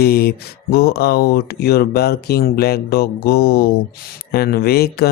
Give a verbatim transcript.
Go out, your barking black dog, go and wake